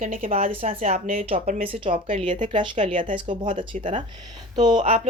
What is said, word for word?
करने के बाद इस तरह से आपने चॉपर में से चॉप कर लिया था, क्रश कर लिया था इसको बहुत अच्छी तरह। तो आप लोग